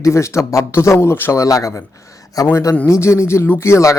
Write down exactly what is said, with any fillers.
ডিভাইসটা বাধ্যতামূলক সবাই লাগাবেন এবং এটা নিজে নিজে লুকিয়ে লাগাবেন।